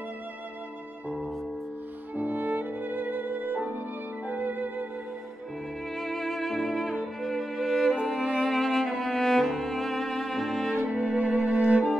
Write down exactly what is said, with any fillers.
(no speech)